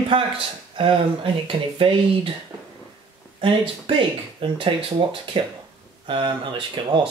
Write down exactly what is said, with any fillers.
impact, um, and it can evade, and it's big and takes a lot to kill, um, unless you kill a horse.